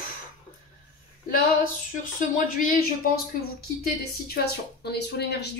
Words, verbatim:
Là, sur ce mois de juillet, je pense que vous quittez des situations. On est sur l'énergie du